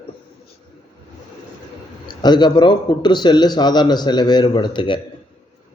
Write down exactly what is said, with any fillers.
அதுக்கப்புறம் புற்று செல்லு சாதாரண செல்லை வேறுபடுத்துக.